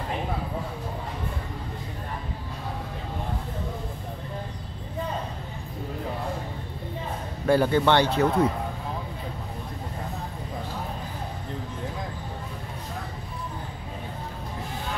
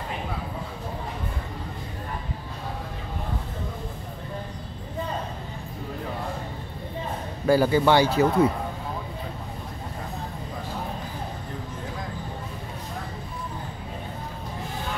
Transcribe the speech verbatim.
Đây là cái bay chiếu thủy.